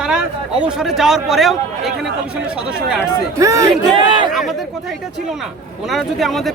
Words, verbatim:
তারা অবসরে যাওয়ার পরেও এখানে কমিশনের সদস্য হয়ে আসছে, কিন্তু আমাদের কথা এটা ছিল না। ওনারা যদি আমাদের